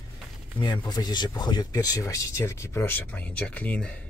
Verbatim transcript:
Miałem powiedzieć, że pochodzi od pierwszej właścicielki. Proszę, pani Jacqueline.